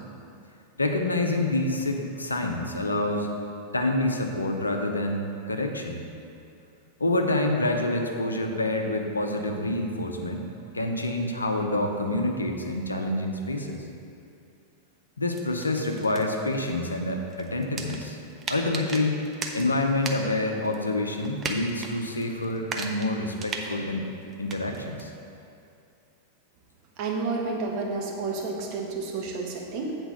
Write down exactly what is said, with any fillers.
Recognizing these sig- signs allows timely support rather than correction. Over time, gradual exposure paired with positive reinforcement can change how a dog communicates in challenging spaces. This process requires patience and uh, attentiveness. Ultimately, environment aware observation leads to safer and more respectful in- interactions. Environment awareness also extends to social setting.